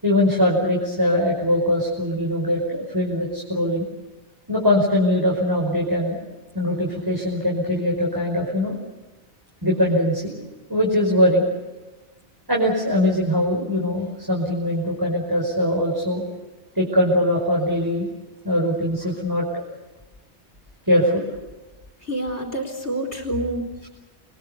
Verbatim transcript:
Even short breaks uh, at work or school, you know, get filled with scrolling. The constant need of, you know, update and notification can create a kind of, you know, dependency, which is worrying. And it's amazing how, you know, something meant to connect us uh, also take control of our daily uh, routines if not careful. Yeah, that's so true.